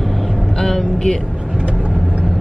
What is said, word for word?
um, get